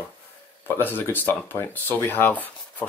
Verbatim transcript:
but this is a good starting point. So we have for